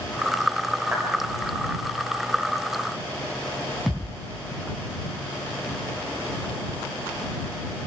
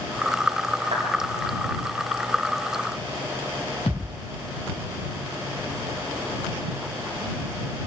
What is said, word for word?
(no speech)